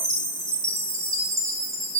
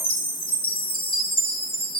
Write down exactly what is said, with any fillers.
(no speech)